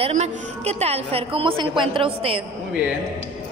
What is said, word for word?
¿Qué tal, Fer? ¿Cómo se encuentra usted? Muy bien.